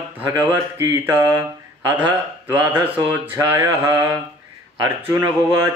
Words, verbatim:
भगवद्गीता अथ द्वादशोऽध्यायः। अर्जुन उवाच